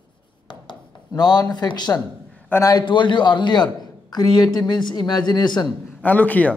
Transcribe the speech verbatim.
Non-fiction. And I told you earlier, creative means imagination. And look here.